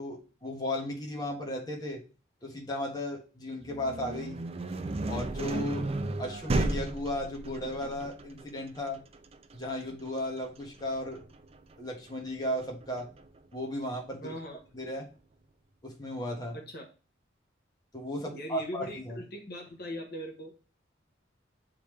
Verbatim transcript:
तो वो वाल्मीकि जी वहां पर रहते थे, तो सीता माता जी उनके पास आ गई। और जो अश्वमेध यज्ञ हुआ, जो घोड़े वाला इंसिडेंट था जहाँ युद्ध हुआ लव कुश का और लक्ष्मण जी का और सबका, वो भी वहां पर दे रहा है, उसमें हुआ था। अच्छा, तो वो सब यार ये भी बड़ी इंटरेस्टिंग बात बताई आपने मेरे को।